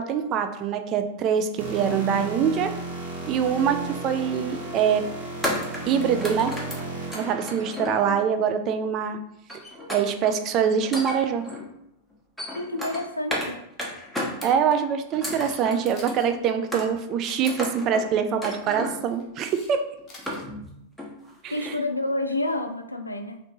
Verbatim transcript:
tem quatro, né? Que é três que vieram da Índia e uma que foi é, híbrido, né? Começaram a se misturar lá e agora eu tenho uma é, espécie que só existe no Marajó. É, eu acho bastante interessante. É bacana que tem um que tem um, o chifre, assim, parece que ele é em forma de coração. E tudo biologia ampla também, né?